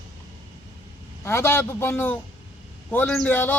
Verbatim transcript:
ఆదాయపు పన్ను కోల్ ఇండియాలో